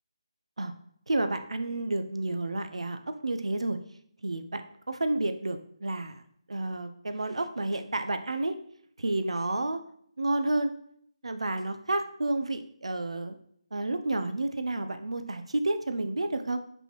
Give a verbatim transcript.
Ờ, khi mà bạn ăn được nhiều loại, à, ốc như thế rồi, thì bạn có phân biệt được là, ờ, cái món ốc mà hiện tại bạn ăn ấy, thì nó ngon hơn, à, và nó khác hương vị ở, ờ, lúc nhỏ như thế nào? Bạn mô tả chi tiết cho mình biết được không?